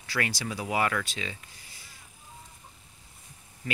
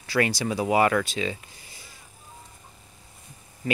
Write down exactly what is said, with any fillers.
drain some of the water to